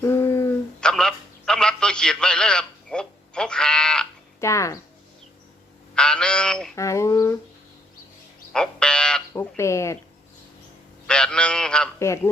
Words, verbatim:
อืมสำหรับสำหรับตัวขีดไว้เลยครับหกหกหาจ้าหาหนึ่งหาหนึ่งหกแปดหกแปดแปดหนึ่งครับแปด